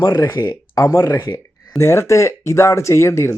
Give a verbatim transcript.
അമർ രഹേ അമർ രഹേ. നേരത്തെ ഇതാണ് ചെയ്യേണ്ടിയിരുന്നത്.